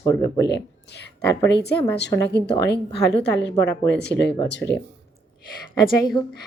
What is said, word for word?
করবে বলে। তারপরে এই যে আমার সোনা কিন্তু অনেক ভালো তালের বড়া করেছিল এই বছরে। আর যাই হোক,